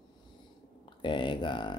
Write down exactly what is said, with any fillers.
kể cả